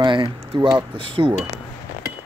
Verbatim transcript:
throughout the sewer.